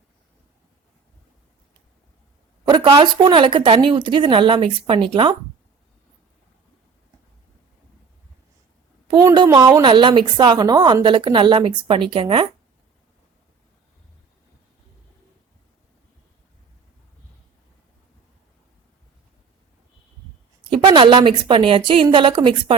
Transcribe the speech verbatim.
ஒரு கால் ஸ்பூன் அளவுக்கு தண்ணி ஊற்றிட்டு இது நல்லா மிக்ஸ் பண்ணிக்கலாம். பூண்டு மாவும் நல்லா மிக்ஸ் ஆகணும், அந்த அளவுக்கு நல்லா மிக்ஸ் பண்ணிக்கங்க. இப்போ நல்லா மிக்ஸ் பண்ணியாச்சு. இந்த அளவுக்கு மிக்ஸ்